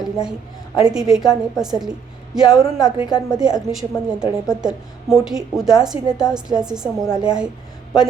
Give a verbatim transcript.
आली नाही आणि ती वेगाने पसरली। यावरून नागरिकांमध्ये अग्निशमन यंत्रणेबद्दल मोठी उदासीनता असल्याचे समोर आले आहे। पण